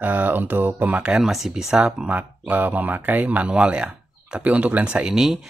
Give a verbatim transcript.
uh, untuk pemakaian masih bisa uh, memakai manual ya. Tapi untuk lensa ini